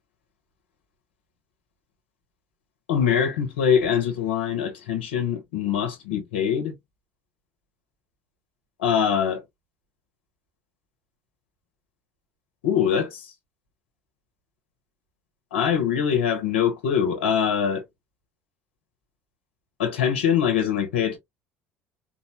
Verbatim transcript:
American play ends with the line, attention must be paid. Uh, ooh, that's, I really have no clue. Uh, attention, like as in like pay it.